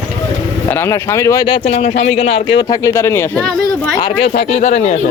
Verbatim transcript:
আর আপনার স্বামীর ভয় দেখাচ্ছেন, আপনার স্বামী কেন? আর কেউ থাকলে তারা নিয়ে আসেন, আর কেউ থাকলে তারা নিয়ে আসেন।